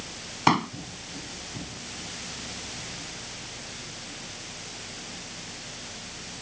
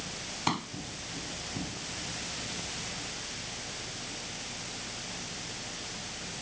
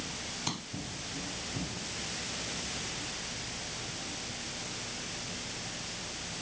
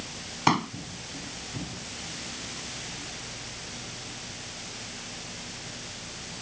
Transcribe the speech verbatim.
(no speech)